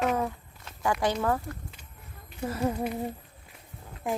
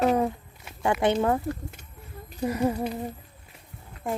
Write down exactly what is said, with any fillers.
Uh, tatay mo?